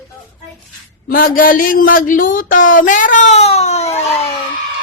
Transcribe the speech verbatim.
Magaling magluto. Meron!